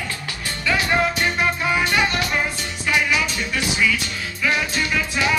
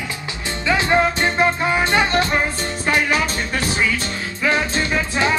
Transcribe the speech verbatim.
The love in the corners, skylark in the street, birds in the town.